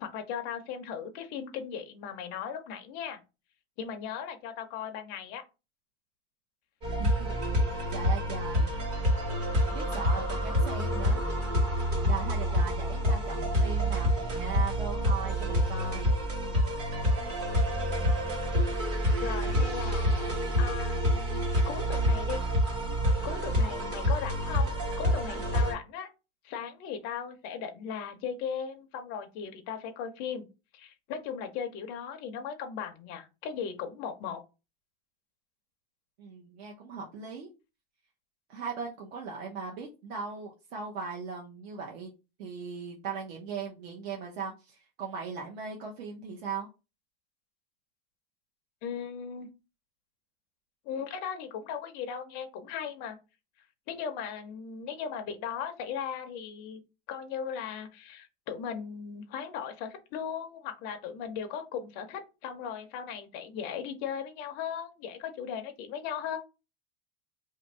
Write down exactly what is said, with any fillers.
hoặc là cho tao xem thử cái phim kinh dị mà mày nói lúc nãy nha. Nhưng mà nhớ là cho tao coi ban ngày á. Trời ơi trời, biết sợ là còn dám xem nữa. Rồi thôi được rồi, để tao chọn phim nào nha, tôi thôi cho mày coi. Rồi hay là uh, cuối tuần này đi. Cuối tuần này mày có rảnh không? Cuối tuần này tao rảnh á. Sáng thì tao sẽ định là chơi game, xong rồi chiều thì tao sẽ coi phim. Nói chung là chơi kiểu đó thì nó mới công bằng nha. Cái gì cũng một một. Ừ, nghe cũng hợp lý. Hai bên cũng có lợi mà, biết đâu sau vài lần như vậy thì tao đang nghiện game, nghiện game mà sao? Còn mày lại mê coi phim thì sao? Ừm, ừm, cái đó thì cũng đâu có gì đâu, nghe cũng hay mà. Nếu như mà nếu như mà việc đó xảy ra thì coi như là tụi mình hoán đổi sở thích luôn, hoặc là tụi mình đều có cùng sở thích, xong rồi sau này sẽ dễ đi chơi với nhau hơn, dễ có chủ đề nói chuyện với nhau hơn.